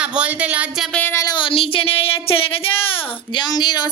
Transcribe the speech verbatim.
বলতে লজ্জা পেয়ে গেল, নিচে নেমে যাচ্ছে, দেখেছো? জঙ্গির